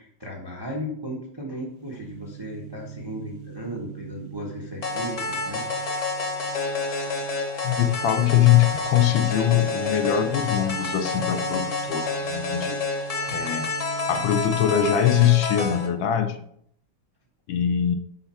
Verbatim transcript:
trabalho, quanto também, poxa, de você estar se reinventando, pegando boas referências, né. Me fala que a gente conseguiu o melhor dos mundos, assim, para a produtora. A gente, eh, a produtora já existia, na verdade, e